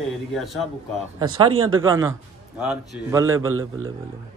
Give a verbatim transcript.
area सब काफ सारियां दुकानां हर चीज बल्ले बल्ले बल्ले बल्ले